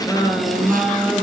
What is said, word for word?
Uh,